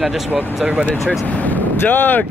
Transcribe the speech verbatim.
I just woke up, so everybody to church. Doug!